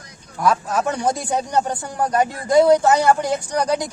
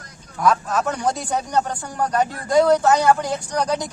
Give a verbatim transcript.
આપ આપણ મોદી સાહેબના પ્રસંગમાં ગાડીઓ ગઈ હોય તો અહીંયા આપણે એક્સ્ટ્રા ગાડી